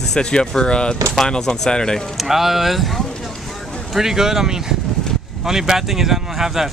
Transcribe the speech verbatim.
to set you up for uh, the finals on Saturday? Uh, pretty good. I mean, only bad thing is I don't have that